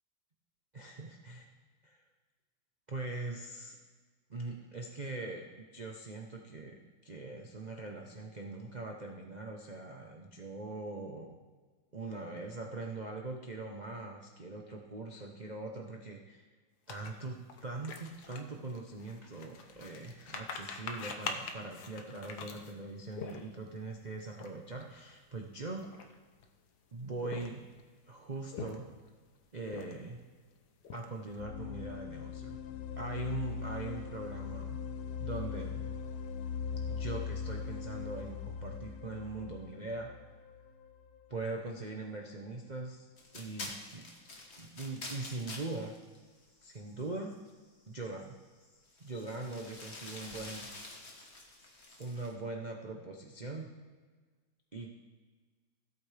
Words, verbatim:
Pues mm, es que yo siento que, que es una relación que nunca va a terminar. O sea, yo una vez aprendo algo, quiero más, quiero otro curso, quiero otro, porque tanto, tanto, tanto conocimiento eh, accesible para, para ti a través de la televisión y, y tú tienes que desaprovechar. Pues yo voy justo eh, a continuar con mi idea de negocio. Hay un, hay un programa donde yo que estoy pensando en compartir con el mundo mi idea, puedo conseguir inversionistas y, y, y sin duda, sin duda, yo gano. Yo gano, yo consigo un buen, una buena proposición y